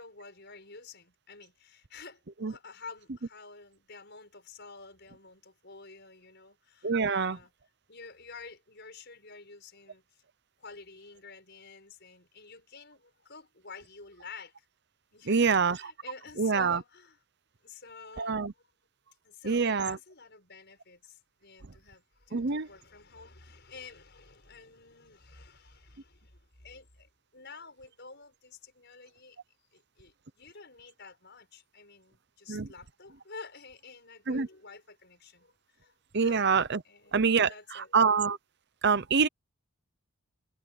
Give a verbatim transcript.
what you are using. I mean, how how the amount of salt, the amount of oil, you know, Yeah. uh, you you are you're sure you are using quality ingredients, and and you can cook what you like, you know. Yeah. And Yeah. so so Um, so it yeah. has a lot of benefits, yeah, to have to, to work from home. And and and now with all of this technology, y- y- you don't need that much. I mean, just laptop and a good Wi-Fi connection, Yeah. I and mean, yeah. that's it. Um, um, eating